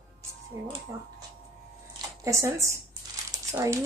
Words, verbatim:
essence. So I use